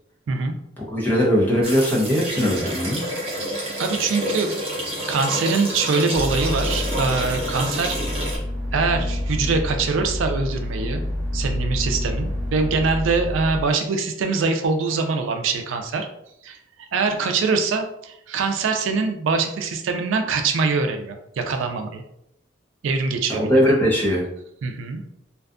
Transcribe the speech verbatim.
Hı hı. Bu hücreler öldürebiliyorsan niye hepsini öldürmüyorsun? Abi çünkü kanserin şöyle bir olayı var. Ee, kanser eğer hücre kaçırırsa öldürmeyi senin immün sistemin ve genelde e, bağışıklık sistemi zayıf olduğu zaman olan bir şey kanser. Eğer kaçırırsa kanser senin bağışıklık sisteminden kaçmayı öğreniyor, yakalanmamayı. Evrim Ha, geçiriyor o bir da nevi. evrimleşiyor. Hı hı.